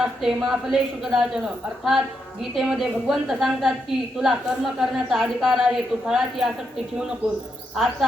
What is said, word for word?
असते महाफलेषु कदाचन। अर्थात गीतेमध्ये भगवंत सांगतात की तुला कर्म करण्याचा अधिकार आहे, तू फळाची आसक्ती ठेवू नकोस। आजचा